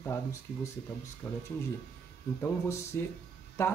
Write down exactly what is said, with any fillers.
resultados que você está buscando atingir. Então você está